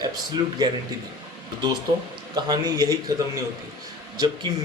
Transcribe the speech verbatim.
Absolute guarantee दी। तो दोस्तों कहानी यही ख़त्म नहीं होती, जबकि